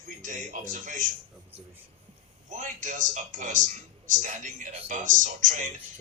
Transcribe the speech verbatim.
Everyday observation. Why does a person standing in a bus or train